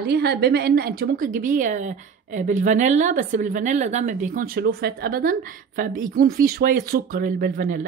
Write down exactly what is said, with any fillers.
عليها، بما ان انت ممكن تجيبيه بالفانيلا، بس بالفانيلا ده ما بيكونش له فات ابدا، فبيكون فيه شويه سكر اللي بالفانيلا.